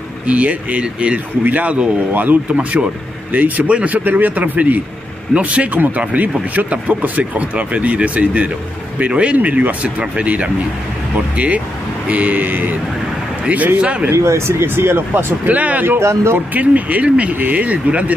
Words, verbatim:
y el, el, el jubilado o adulto mayor le dice, bueno, yo te lo voy a transferir. No sé cómo transferir, porque yo tampoco sé cómo transferir ese dinero, pero él me lo iba a hacer transferir a mí, porque eh, ellos le iba, saben. Le iba a decir que siga los pasos que claro, él iba dictando. Porque él, él, me, él durante